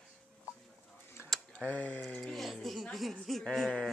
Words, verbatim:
Hey. Hey.